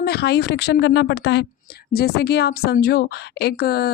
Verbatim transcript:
हमें high friction करना पड़ता है। जैसे कि आप समझो एक